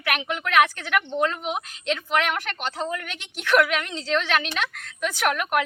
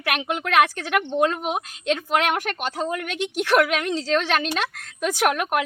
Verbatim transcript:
Prank call করে আজকে যেটা বলবো এরপরে আমার সাথে কথা বলবে কি কি করবে আমি নিজেও জানি না। তো চলো কল